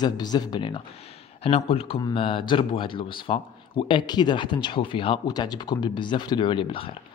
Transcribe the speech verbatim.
بزاف بزاف بنينه. انا نقول لكم جربوا هذه الوصفه واكيد راح تنجحوا فيها وتعجبكم بزاف وتدعوا لي بالخير.